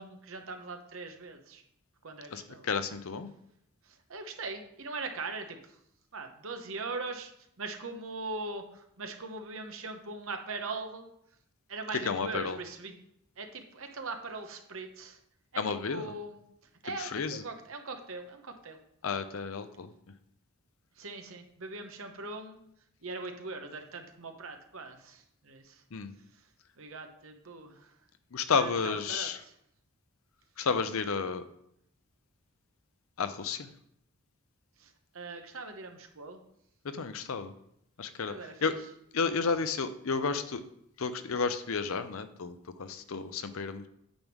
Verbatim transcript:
que jantámos lá três vezes. Quando era que era assim muito bom? Eu gostei. E não era caro, era tipo pá, doze euros, mas como, mas como bebíamos sempre um Aperol, era mais de que é um Aperol? É tipo, é aquele Aperol Spritz. É, é uma tipo, bebida? Tipo é, freeze? É um coquetel, é um coquetel. Ah, até álcool. É. Sim, sim. Bebíamos sempre um e era oito euros, era tanto como ao prato, quase. Era isso. Hum. We got the boo. Gostavas... Gostavas de ir a... à Rússia? Uh, gostava de ir a Moscou. Eu também gostava. Acho que era... Eu, eu, eu já disse, eu, eu, gosto, tô, eu gosto de viajar, né? Estou quase estou sempre a ir a